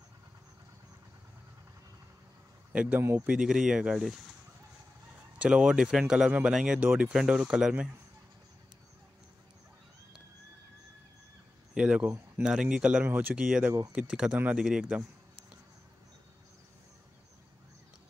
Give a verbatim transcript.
एकदम ओपी दिख रही है गाड़ी। चलो और डिफरेंट कलर में बनाएंगे, दो डिफरेंट और कलर में। ये देखो नारंगी कलर में हो चुकी है, देखो कितनी खतरनाक दिख रही है एकदम।